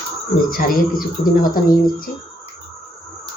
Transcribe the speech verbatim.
ছাড়িয়ে কিছু পুদিনা পাতা নিয়ে নিচ্ছি।